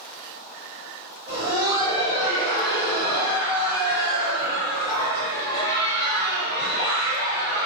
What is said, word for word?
(no speech)